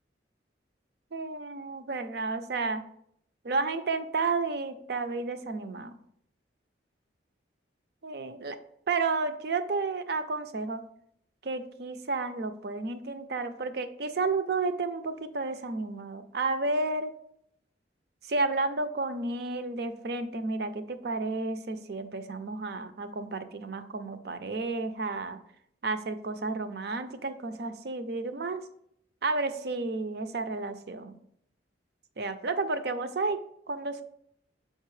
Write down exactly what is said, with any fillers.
Mm, ¿verdad? O sea, lo has intentado y te habéis desanimado. Sí, la- pero yo te aconsejo que quizás lo pueden intentar, porque quizás los dos estén un poquito desanimados. A ver si hablando con él de frente, mira, ¿qué te parece si empezamos a, a compartir más como pareja, a hacer cosas románticas, cosas así, vivir más? A ver si esa relación se aflota, porque vos sabés, cuando